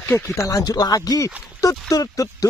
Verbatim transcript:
Oke, kita lanjut lagi. Tut tut tut tut.